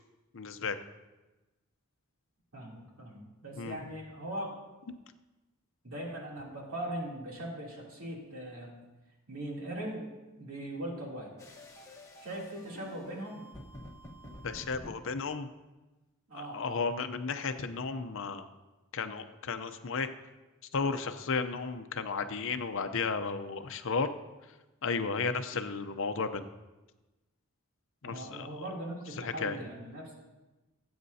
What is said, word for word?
بالنسبة لي. فاهمك فاهمك بس مم. يعني هو دايما انا بقارن بشبه شخصيه آه، مين ايرين بولتر وايت. شايف في تشابه بينهم؟ تشابه بينهم. اه. هو من من ناحية إنهم آه، كانوا كانوا اسمه إيه، تصور شخصية إنهم كانوا عاديين وبعديها بقوا أشرار. أيوه، هي نفس الموضوع بينهم. نفس اه هو برضه نفس نفس الحاجه الحكاية. يعني نفس